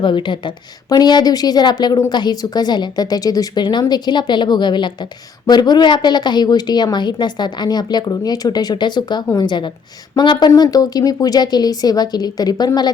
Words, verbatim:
प्रभावी ठरतात. पण या दिवशी जर आपल्याकडून काही चुका झाल्या तर त्याचे दुष्परिणाम देखील आपल्याला भोगावे लागतात. भरपूर वेळा आपल्याला काही गोष्टी या माहीत नसतात आणि आपल्याकडून या छोट्या छोट्या चुका होऊन जातात. मग आपण म्हणतो की मी पूजा केली, सेवा केली, तरी पण मला